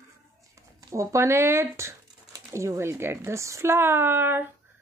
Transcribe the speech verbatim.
Open it. You will get this flower.